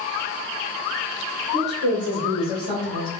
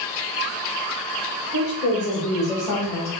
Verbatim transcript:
Which phrases these or something?